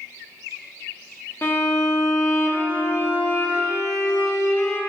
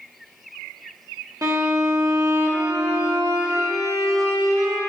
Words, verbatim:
(no speech)